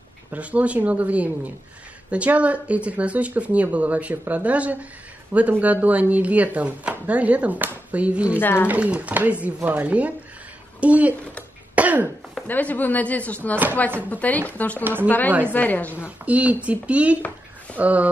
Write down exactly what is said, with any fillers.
Прошло очень много времени. Сначала этих носочков не было вообще в продаже. В этом году они летом, да, летом появились, да. Мы их прозевали. И давайте будем надеяться, что у нас хватит батарейки, потому что у нас не вторая хватит. Не заряжена. И теперь... Э